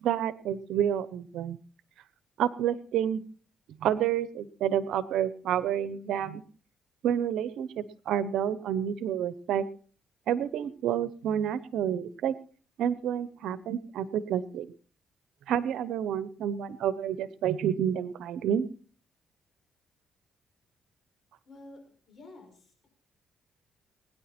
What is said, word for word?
That is real influence. Uplifting others instead of overpowering them. When relationships are built on mutual respect, everything flows more naturally. It's like influence happens effortlessly. Have you ever won someone over just by treating them kindly? Well, yes.